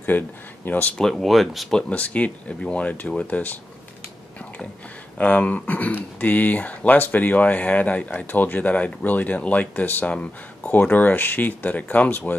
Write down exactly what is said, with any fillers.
could, you know, split wood, split mesquite if you wanted to with this. Okay. Um, the last video I had, I, I told you that I really didn't like this um, Cordura sheath that it comes with.